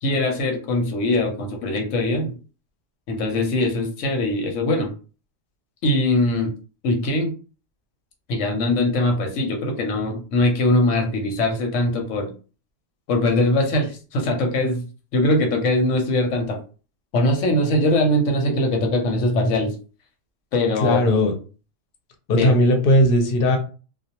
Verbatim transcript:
quiere hacer con su vida o con su proyecto de vida. Entonces sí, eso es chévere y eso es bueno. ¿Y, ¿y qué? Y ya andando en tema, pues sí, yo creo que no, no hay que uno martirizarse tanto por, por perder parciales. O sea, toca es, yo creo que toca es no estudiar tanto. O no sé, no sé, yo realmente no sé qué es lo que toca con esos parciales. Pero, Claro, o pero, también le puedes decir a